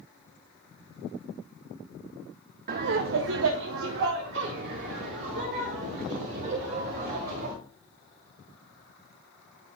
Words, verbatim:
(no speech)